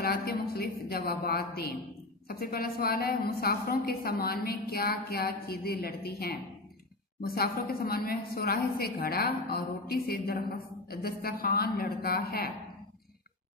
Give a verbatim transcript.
सवालात के मुख्तलिफ जवाबात दें। सबसे पहला सवाल है, मुसाफिरों के सामान में क्या क्या चीजें लड़ती हैं? मुसाफिरों के सामान में सुराही से घड़ा और रोटी से दस्तरखान लड़ता है।